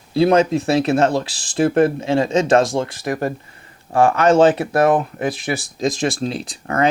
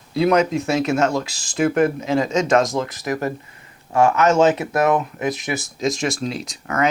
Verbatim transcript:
You might be thinking that looks stupid, and it, it does look stupid. Uh, I like it though. It's just it's just neat. All right.